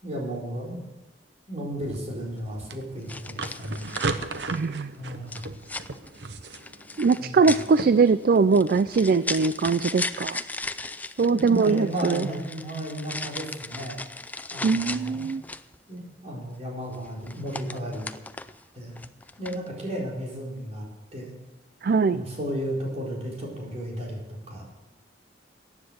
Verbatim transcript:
いやもうのんびりするにはすごくいいですね。街から少し出るともう大自然という感じですか？そうでもなく、まあ、田舎ですね。あの山が森からがあってでなんか綺麗な湖があって、はい、そういうところでちょっと泳いだりとか